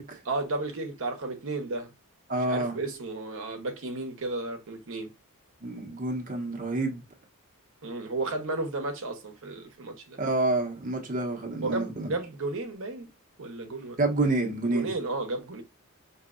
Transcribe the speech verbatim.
اه الدبل كيك بتاع رقم اتنين ده، مش عارف اه اسمه، آه، باك يمين كده رقم اتنين. جون كان رهيب. مم، هو خد مان اوف ذا ماتش اصلا في ال- في الماتش ده. اه الماتش ده واخد هو المان اوف جاب ذا ماتش. جاب جونين باين ولا جون واحد؟ جاب جونين جونين. جونين، اه جاب جونين.